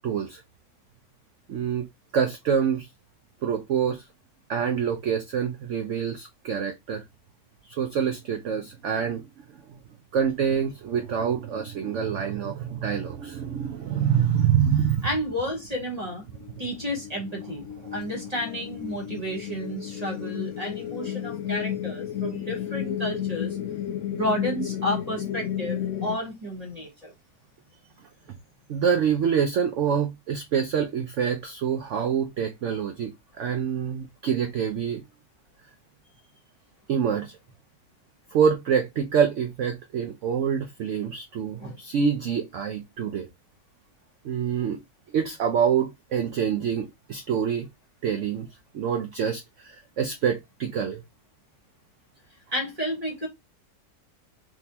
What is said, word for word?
tools. Mm, customs, propose, and location reveals character, social status, and contains without a single line of dialogues. And world cinema teaches empathy, understanding motivation, struggle, and emotion of characters from different cultures broadens our perspective on human nature. The revelation of special effects show how technology and creativity emerge. For practical effect in old films to C G I today. Mm, it's about changing storytelling, not just a spectacle. And filmmaker